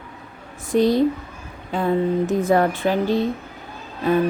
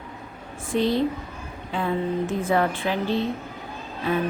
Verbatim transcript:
See, and these are trendy and